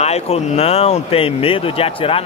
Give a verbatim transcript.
Michael não tem medo de atirar.